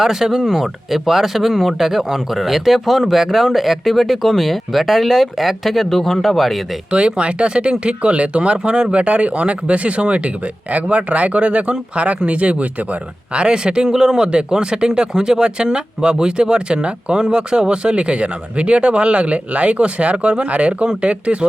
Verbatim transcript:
Power saving mode, এই power saving মোডটাকে on করে রাখুন। এতে ফোন ব্যাকগ্রাউন্ড অ্যাক্টিভিটি কমিয়ে ব্যাটারি লাইফ এক থেকে দু ঘন্টা বাড়িয়ে দেয়। তো এই পাঁচটা সেটিং ঠিক করলে তোমার ফোনের ব্যাটারি অনেক বেশি সময় টিকবে। একবার ট্রাই করে দেখুন, ফারাক নিজেই বুঝতে পারবেন। আর এই সেটিংগুলোর মধ্যে কোন সেটিংটা খুঁজে পাচ্ছেন না বা বুঝতে পারছেন না, কমেন্ট বক্সে অবশ্যই লিখে জানাবেন। ভিডিওটা ভালো লাগলে লাইক ও শেয়ার করবেন। আর এরকম টেক টিপস